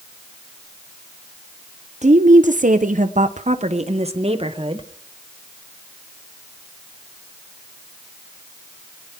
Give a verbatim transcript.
Do you mean to say that you have bought property in this neighborhood?